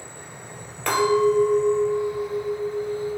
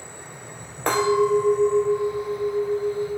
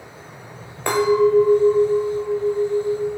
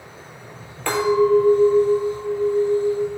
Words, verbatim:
(no speech)